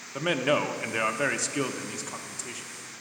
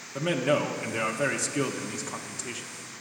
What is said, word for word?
The men know, and they are very skilled in these confrontations.